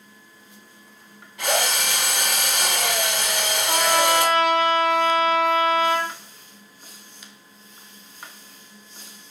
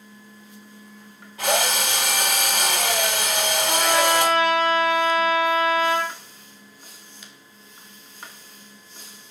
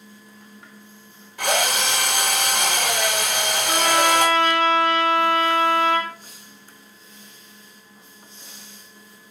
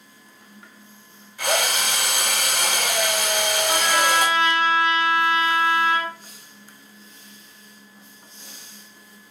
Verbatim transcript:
(no speech)